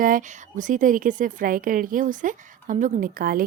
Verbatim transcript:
है उसी तरीके से फ्राई करके उसे हम लोग निकाले